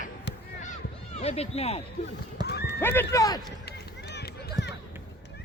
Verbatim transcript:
Вибить м'яч! Вибить м'яч!